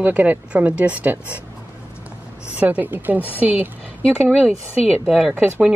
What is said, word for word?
Look at it from a distance so that you can see, you can really see it better, because when you're